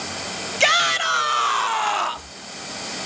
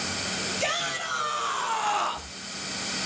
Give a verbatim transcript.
Get off!